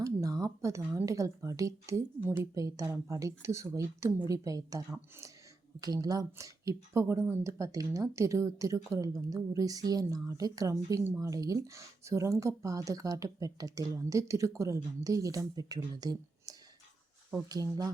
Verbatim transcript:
நாற்பது ஆண்டுகள் படித்து மொழிபெயர்த்தாராம், படித்து சுவைத்து மொழிபெயர்த்தாராம். ஓகேங்களா. இப்போ கூட வந்து பார்த்திங்கன்னா திரு திருக்குறள் வந்து உருசிய நாடு கிரம்பிங் மாலையில் சுரங்க பாதுகாப்பு பெட்டத்தில் வந்து திருக்குறள் வந்து இடம்பெற்றுள்ளது. ஓகேங்களா.